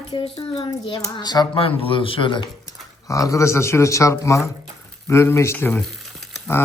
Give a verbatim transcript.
Bakıyorsunuz onu cevabı. Çarpmayı mı buluyoruz şöyle? Arkadaşlar şöyle çarpma, bölme işlemi.